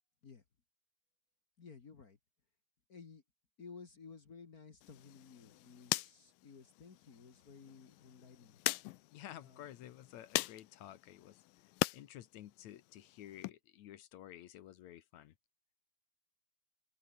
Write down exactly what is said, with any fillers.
Yeah, yeah, you're right. Eh, it was it was really nice talking to you. It was it was thank you. It was very enlightening. Yeah, of Um, course, it was a, a great talk. It was interesting to to hear your stories. It was very fun.